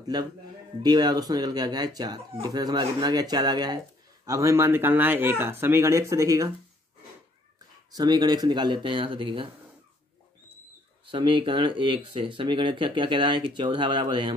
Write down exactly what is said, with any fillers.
मतलब डी बराबर दोस्तों निकल के आ गया है चार। डिफरेंस हमारा कितना आ गया, चार आ गया है। अब हमें मान निकालना है ए का। समीकरण एक से देखिएगा, समीकरण एक से निकाल लेते हैं। यहाँ से देखिएगा समीकरण एक से, समीकरण क्या क्या कह रहा है कि चौदह बराबर है